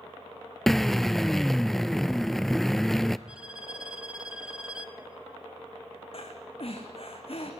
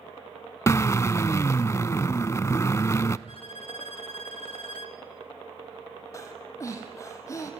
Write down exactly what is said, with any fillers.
(no speech)